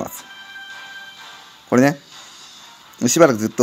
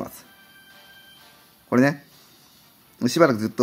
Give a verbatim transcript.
ます。これね、しばらくずっと